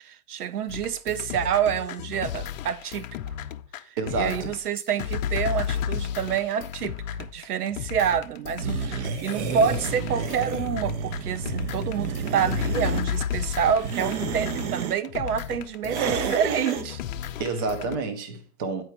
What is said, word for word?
Chega um dia especial, é um dia atípico. E aí Exato. vocês têm que ter uma atitude também atípica, diferenciada, mas o- e não pode ser qualquer uma, porque assim, todo mundo que está ali é um dia especial, que é um entende também que é um atendimento diferente. Exatamente. Então,